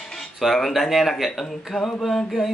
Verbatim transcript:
Suara rendahnya enak ya. Engkau bagai